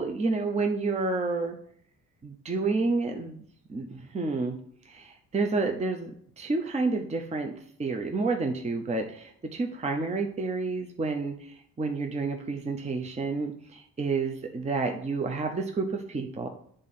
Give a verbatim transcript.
You know, when you're doing, hmm, there's a there's two kind of different theories, more than two, but the two primary theories when when you're doing a presentation is that you have this group of people,